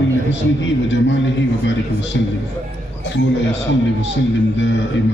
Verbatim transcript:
حسنه وجماله وبارك وسلم مولاي صل وسلم دائما